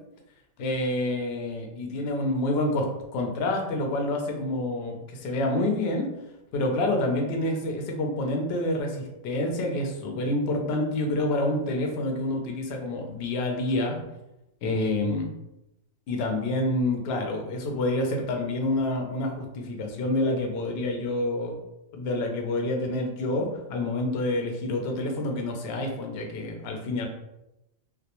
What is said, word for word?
eh, y tiene un muy buen cos- contraste, lo cual lo hace como que se vea muy bien, pero claro, también tiene ese, ese componente de resistencia que es súper importante, yo creo, para un teléfono que uno utiliza como día a día. Eh, y también, claro, eso podría ser también una, una justificación de la que podría yo, de la que podría tener yo al momento de elegir otro teléfono que no sea iPhone, ya que al fin y al